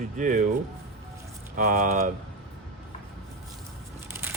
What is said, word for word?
to do uh,